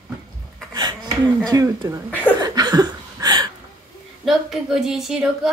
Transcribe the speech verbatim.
シーじゅうって何？ろっかごじゅうよん、ろく